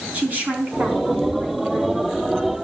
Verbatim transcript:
She shrank back into the great dress.